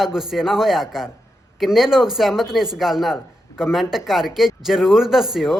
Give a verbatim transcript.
ਗੁੱਸੇ ਨਾ ਹੋਇਆ ਕਰ। ਕਿੰਨੇ ਲੋਕ ਸਹਿਮਤ ਨੇ ਇਸ ਗੱਲ ਨਾਲ? ਕਮੈਂਟ ਕਰਕੇ ਜ਼ਰੂਰ ਦੱਸਿਓ।